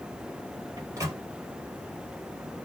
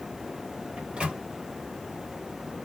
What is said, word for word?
(no speech)